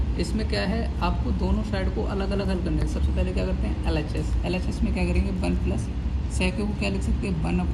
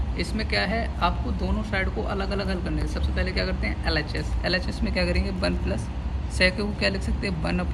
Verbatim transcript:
इसमें क्या है, आपको दोनों साइड को अलग अलग हल करना है। सबसे पहले क्या करते हैं, L H S. L H S में क्या करेंगे, वन प्लस सेक को क्या लिख सकते हैं, वन